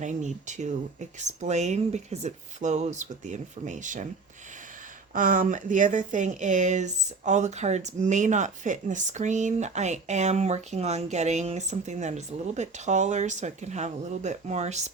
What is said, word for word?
I need to explain because it flows with the information. Um, the other thing is all the cards may not fit in the screen. I am working on getting something that is a little bit taller so I can have a little bit more space